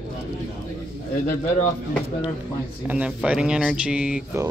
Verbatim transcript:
They're better off, they're better off flying. And then fighting energy goes.